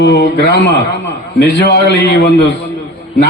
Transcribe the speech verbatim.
ಗ್ರಾಮ ನಿಜವಾಗಲೂ ಈ ಒಂದು